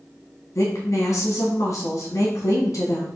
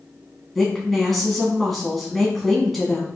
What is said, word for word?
Thick masses of muscles may cling to them.